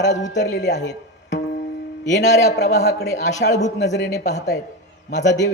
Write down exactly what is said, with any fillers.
महाराज उतरलेले आहेत. येणाऱ्या प्रवाहाकडे आषाढभूत नजरेने पाहतायत. माझा देव